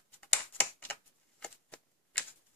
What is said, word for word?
(no speech)